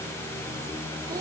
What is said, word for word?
(no speech)